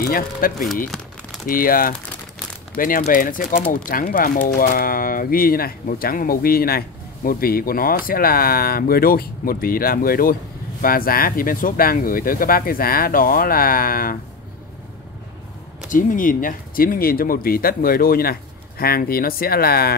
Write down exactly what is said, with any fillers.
nhá, tất vỉ thì uh, bên em về nó sẽ có màu trắng và màu uh, ghi như này, màu trắng và màu ghi như này. Một vỉ của nó sẽ là mười đôi, một vỉ là mười đôi. Và giá thì bên shop đang gửi tới các bác cái giá đó là chín mươi nghìn nhá, chín mươi nghìn cho một vỉ tất mười đôi như này. Hàng thì nó sẽ là